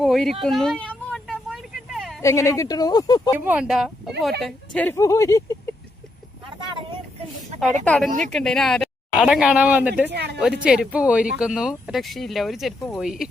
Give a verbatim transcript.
പോയിരിക്കുന്നു. എങ്ങനെ കിട്ടണു? പോണ്ട പോട്ടെ. ചെരുപ്പ് പോയി അവിടെ തടഞ്ഞിക്കണ്ടേ. ആരം അടം കാണാൻ വന്നിട്ട് ഒരു ചെരുപ്പ് പോയിരിക്കുന്നു. രക്ഷയില്ല, ഒരു ചെരുപ്പ് പോയി.